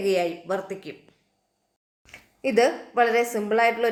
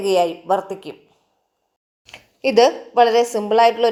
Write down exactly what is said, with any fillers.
വർദ്ധിക്കും. ഇത് വളരെ സിമ്പിളായിട്ടുള്ള